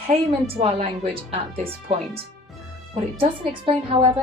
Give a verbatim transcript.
came into our language at this point. What it doesn't explain, however,